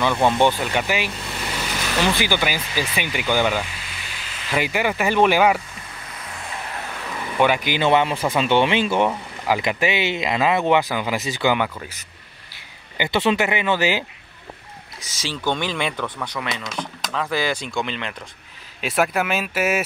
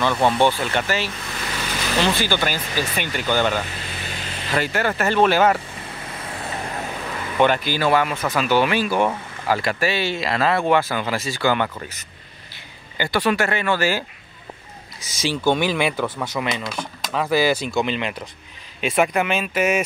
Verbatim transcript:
Manuel Juan Bosch El Catey, un sitio céntrico de verdad. Reitero, este es el Boulevard. Por aquí nos vamos a Santo Domingo, al Catey, Anagua, San Francisco de Macorís. Esto es un terreno de cinco mil metros más o menos, más de cinco mil metros. Exactamente